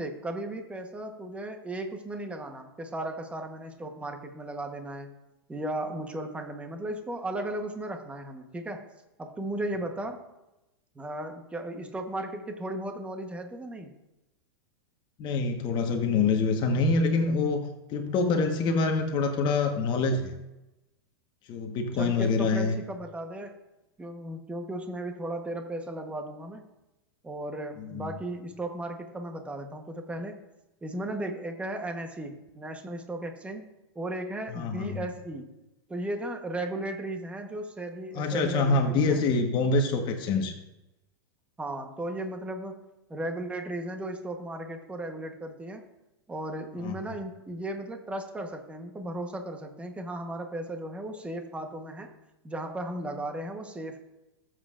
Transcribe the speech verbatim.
देख, कभी भी पैसा तुझे एक उसमें नहीं लगाना कि सारा का सारा मैंने स्टॉक मार्केट में लगा देना है या म्यूचुअल फंड में, मतलब इसको अलग अलग उसमें रखना है हमें, ठीक है। अब तुम मुझे ये बता, आ, क्या स्टॉक मार्केट की थोड़ी बहुत नॉलेज है तुझे? नहीं नहीं, थोड़ा सा भी नॉलेज वैसा नहीं है, लेकिन वो क्रिप्टो करेंसी के बारे में थोड़ा थोड़ा नॉलेज है, जो चल बिटकॉइन क्रिप्टो वगैरह है। करेंसी का बता दे, क्यों क्योंकि उसमें भी थोड़ा तेरा पैसा लगवा दूंगा मैं। और हम्म, बाकी स्टॉक मार्केट का मैं बता देता हूँ तुझे पहले। इसमें ना देख, एक है एनएसई, नेशनल स्टॉक एक्सचेंज, और एक है हाँ हाँ। बीएसई। तो ये ना रेगुलेटरीज हैं जो सेबी अच्छा सेबी अच्छा, हाँ, रेगुलेट करती है। B S C, Bombay stock exchange. हाँ, तो ये मतलब रेगुलेटरीज हैं जो स्टॉक मार्केट को रेगुलेट करती हैं। और हाँ इनमें ना हाँ। इन, ये मतलब ट्रस्ट कर सकते हैं, इन पर भरोसा कर सकते हैं कि हाँ हमारा पैसा जो है वो सेफ हाथों में है, जहां पर हम लगा रहे हैं वो सेफ